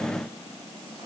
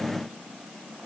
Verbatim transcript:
(no speech)